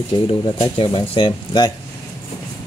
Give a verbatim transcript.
chữ đu ra tác cho bạn xem. Đây